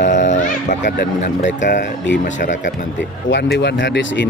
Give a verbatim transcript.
uh, bakat dan minat mereka di masyarakat nanti. One Day One Hadis ini